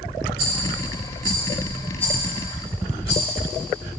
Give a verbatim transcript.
(no speech)